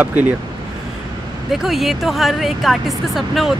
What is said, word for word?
आपके लिए? देखो ये तो हर एक आर्टिस्ट का सपना होता